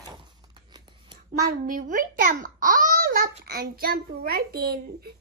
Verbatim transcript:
But we picked them all up and jumped right in.